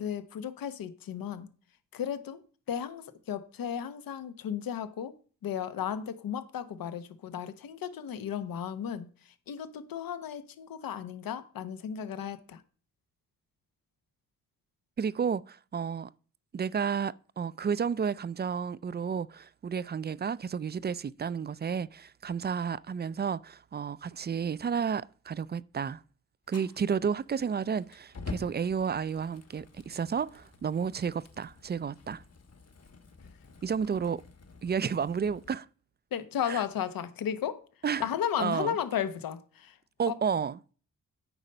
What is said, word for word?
네, 부족할 수 있지만 그래도 내 항상 옆에 항상 존재하고 내 나한테 고맙다고 말해주고 나를 챙겨주는 이런 마음은 이것도 또 하나의 친구가 아닌가라는 생각을 하였다. 그리고 어, 내가 어, 그 정도의 감정으로 우리의 관계가 계속 유지될 수 있다는 것에 감사하면서 어, 같이 살아가려고 했다. 그 뒤로도 학교 생활은 계속 A와 I와 함께 있어서 너무 즐겁다, 즐거웠다. 이 정도로 이야기 마무리해볼까? 네, 좋아, 좋아, 좋아, 좋아. 그리고 나 하나만, 어, 하나만 더 해보자. 어, 어, 어,